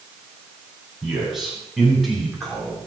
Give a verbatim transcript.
Yes, indeed, Colin.